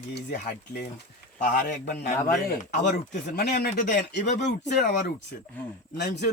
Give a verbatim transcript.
এই যে হাঁটলেন পাহাড়ে একবার নামলেন আবার উঠতেছেন মানে এমনি একটা দেন এভাবে উঠছেন আবার উঠছেন নামছেন